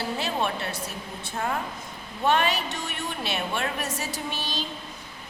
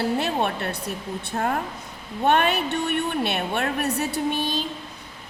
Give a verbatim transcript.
ने वाटर से पूछा, why do you never visit me?